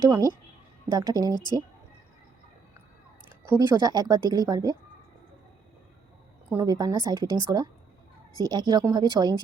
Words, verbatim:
তেও আমি দাগটা টেনে নিচ্ছি। খুবই সোজা, একবার দেখলেই পারবে, কোনো ব্যাপার না সাইড ফিটিংস করা। সেই একই রকমভাবে ছয় ইঞ্চি